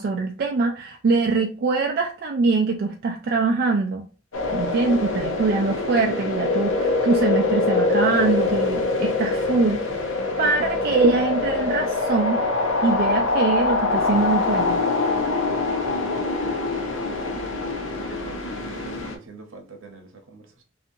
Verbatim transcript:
sobre el tema, le recuerdas también que tú estás trabajando, ¿entiendes? Que estás estudiando fuerte, que ya tu, tu semestre se va acabando, que estás full, para que ella entre en razón y vea que lo que está haciendo no puede. Haciendo falta tener esa conversación.